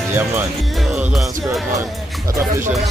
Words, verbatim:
Yeah, man. Oh, that's good, man. That's a patience.